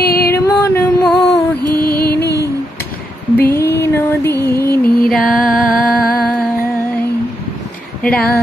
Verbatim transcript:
মন মোহিনী বিনোদিনী রায়।